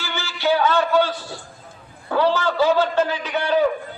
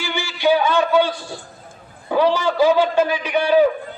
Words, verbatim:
TV KR bulls Bhuma Govardhan Reddy గారు